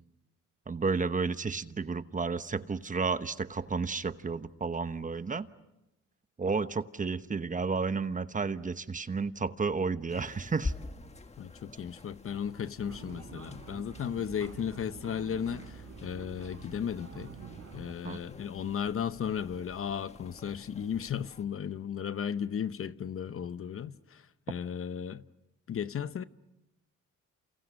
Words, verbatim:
Böyle böyle çeşitli gruplar, Sepultura işte kapanış yapıyordu falan böyle. O çok keyifliydi. Galiba benim metal geçmişimin tapı oydu ya. Ay, çok iyiymiş. Bak ben onu kaçırmışım mesela. Ben zaten böyle zeytinli festivallerine e, gidemedim pek. E, hani onlardan sonra böyle aa konser iyiymiş aslında. Hani bunlara ben gideyim şeklinde oldu biraz. E, geçen sene